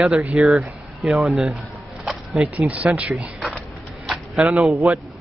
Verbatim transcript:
Together here, you know, in the nineteenth century. I don't know what